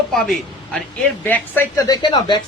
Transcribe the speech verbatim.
পাবে। আর এর ব্যাক সাইডটা দেখে না, ব্যাক